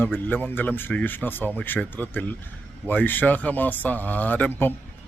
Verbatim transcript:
വില്ലമംഗലം ശ്രീകൃഷ്ണസ്വാമി ക്ഷേത്രത്തിൽ വൈശാഖമാസ ആരംഭം